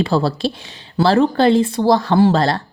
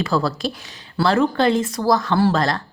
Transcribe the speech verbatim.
ವೈಭವಕ್ಕೆ ಮರುಕಳಿಸುವ ಹಂಬಲ